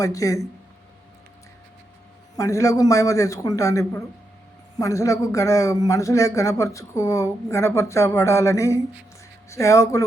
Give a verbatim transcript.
వచ్చేది. మనుషులకు మహిమ తెచ్చుకుంటాను. ఇప్పుడు మనుషులకు గణ మనుషులే గణపరచుకో గణపరచబడాలని సేవకులు